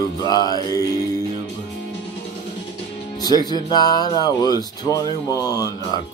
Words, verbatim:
Survive. sixty-nine, I was twenty-one. I